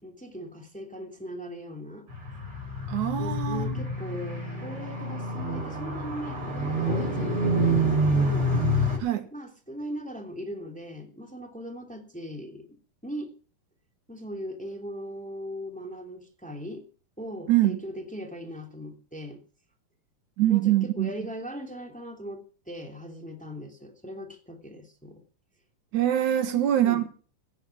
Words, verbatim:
地域の活性化につながるような、ですね、あ結構高齢化が進んでいて、その反面、子供たちが、ああ、はい。まあ、少ないながらもいるので、まあ、その子供たちに、まあ、そういう英語を学ぶ機会を提うん。供できればいいなと思って、うん、うまあ、ちょ結構やりん、がいがあるんじゃないかなと思って始めたんです。それがきっかけです。そうん。へえ、すごい、う。うなん、ん。